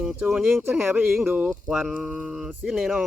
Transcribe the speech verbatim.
จูยิงจังแห่ไปอิงดูควันสิเนนอ